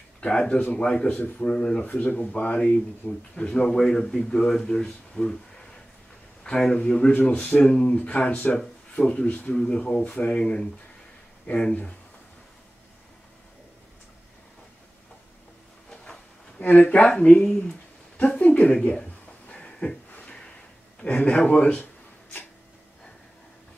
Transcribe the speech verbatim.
God doesn't like us if we're in a physical body. There's no way to be good. There's we're kind of the original sin concept filters through the whole thing, and and and it got me to thinking again. And that was,